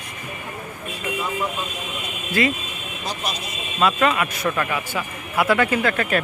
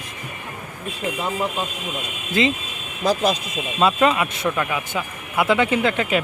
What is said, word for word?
জি মাত্র আটশো টাকা। আচ্ছা, হাতাটা কিন্তু একটা